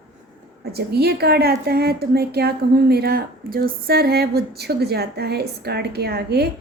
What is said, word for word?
और जब ये कार्ड आता है तो मैं क्या कहूँ, मेरा जो सर है वो झुक जाता है इस कार्ड के आगे।